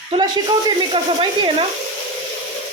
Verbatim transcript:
तुला शिकवते मी कसं, माहिती आहे ना.